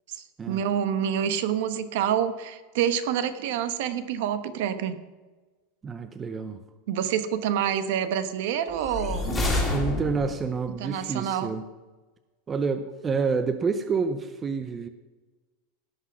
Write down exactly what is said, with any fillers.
Meu Uhum. meu estilo musical, desde quando era criança, é hip hop e trap. Ah, que legal. Você escuta mais, eh, brasileiro ou Internacional, internacional? difícil. Olha, é, depois que eu fui